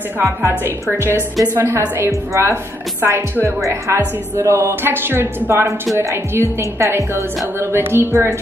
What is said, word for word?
Sakab pads that you purchase. This one has a rough side to it where it has these little textured bottom to it. I do think that it goes a little bit deeper